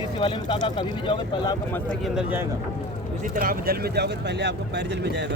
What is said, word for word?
वाले में कहा कभी भी जाओगे पहले आपका मस्तक के अंदर जाएगा, उसी तरह आप जल में जाओगे तो पहले आपको पैर जल में जाएगा।